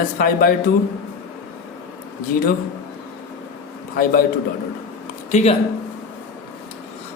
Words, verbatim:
Plus five by two zero five by two dot dot, ठीक है।